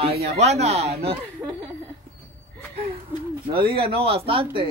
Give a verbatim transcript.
Doña Juana, no, no diga no bastante.